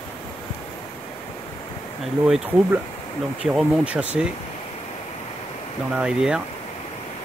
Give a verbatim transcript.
L'eau est trouble, donc il remonte chasser dans la rivière.